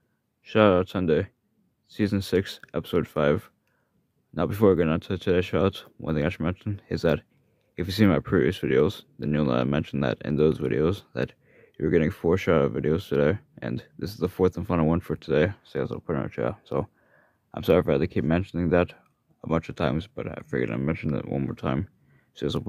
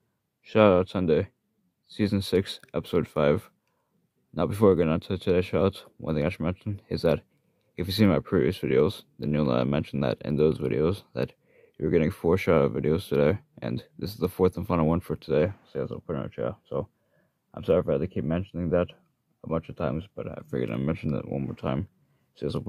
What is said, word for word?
Shout Out Sunday, Season six, Episode five. Now before we get into today's shoutouts, one thing I should mention is that if you've seen my previous videos, then you'll know I mentioned that in those videos that you're getting four shoutout videos today, and this is the fourth and final one for today, so I'll put in a chat. So I'm sorry if I had to keep mentioning that a bunch of times, but I figured I'd mention it one more time. So